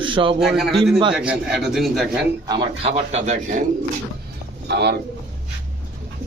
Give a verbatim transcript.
সবল ডিম বাচ্চা। দেখেন একটা জিনিস দেখেন, আমার খাবারটা দেখেন, আমার